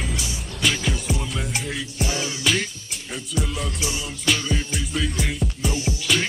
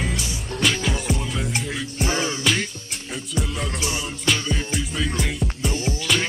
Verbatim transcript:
Niggas wanna hate me until I tell them to their face they ain't no shit.